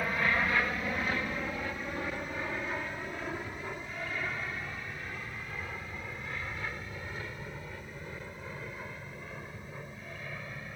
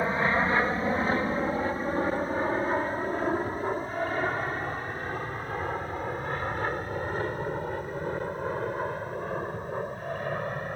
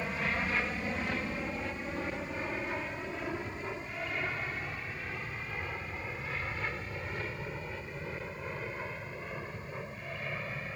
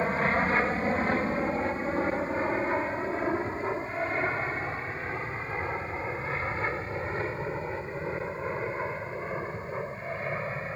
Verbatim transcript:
(no speech)